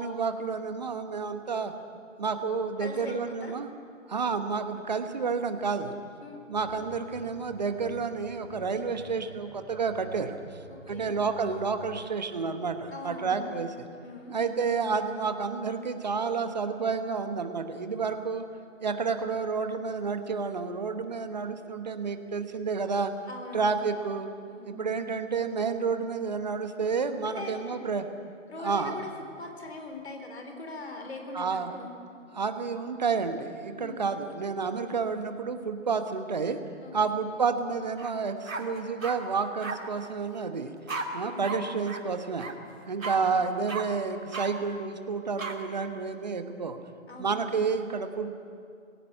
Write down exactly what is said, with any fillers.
వాకులోనేమో మేమంతా మాకు దగ్గరలోనేమో మాకు కలిసి వెళ్ళడం కాదు, మాకందరికీనేమో దగ్గరలోని ఒక రైల్వే స్టేషన్ కొత్తగా కట్టారు, అంటే లోకల్ లోకల్ స్టేషన్ అనమాట ఆ ట్రాక్ వేసి. అయితే అది మాకు అందరికీ చాలా సదుపాయంగా ఉందన్నమాట. ఇది వరకు ఎక్కడెక్కడో రోడ్ల మీద నడిచేవాళ్ళం, రోడ్డు మీద నడుస్తుంటే మీకు తెలిసిందే కదా ట్రాఫిక్. ఇప్పుడు ఏంటంటే మెయిన్ రోడ్డు మీద నడిస్తే మనకేమో అవి ఉంటాయండి, ఇక్కడ కాదు. నేను అమెరికా వెళ్ళినప్పుడు ఫుట్పాత్స్ ఉంటాయి, ఆ ఫుట్పాత్ మీద ఏమో ఎక్స్క్లూజివ్గా వాకర్స్ కోసమేమో, అది పెడెస్ట్రియన్స్ కోసమే, ఇంకా వేరే సైకిల్ స్కూటర్లు ఇలాంటివి ఏమీ ఎక్కువ. మనకి ఇక్కడ ఫుట్